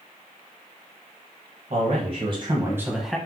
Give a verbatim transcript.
Already she was trembling so that Hector